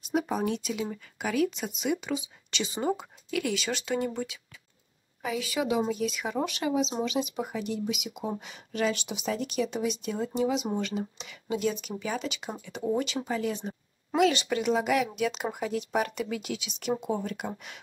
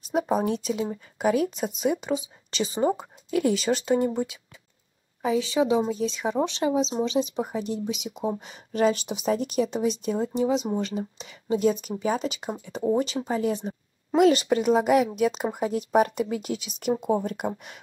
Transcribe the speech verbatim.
с наполнителями – корица, цитрус, чеснок или еще что-нибудь. А еще дома есть хорошая возможность походить босиком. Жаль, что в садике этого сделать невозможно. Но детским пяточкам это очень полезно. Мы лишь предлагаем деткам ходить по ортопедическим коврикам.